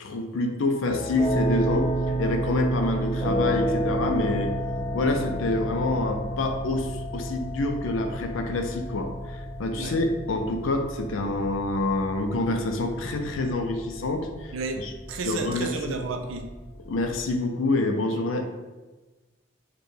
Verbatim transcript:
trouve plutôt facile ces deux ans. Il y avait quand même pas mal de travail, et cetera. Mais voilà, c'était vraiment euh, pas aussi, aussi dur que la prépa classique, quoi. Bah, tu Ouais. sais, en tout cas, c'était un- une conversation très très enrichissante. Je Ouais. Très, te très heureux remercie. d'avoir appris. Merci beaucoup et bonne journée.